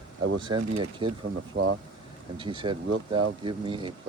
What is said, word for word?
I was sending a kid from the flock, and she said, wilt thou give me a